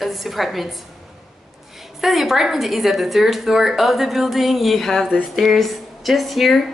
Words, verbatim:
of this apartment. So the apartment is at the third floor of the building. You have the stairs just here.